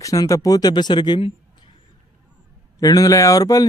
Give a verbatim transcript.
కృష్ణంత పూర్తి వచ్చేసరికి రెండు వందల యాభై రూపాయలు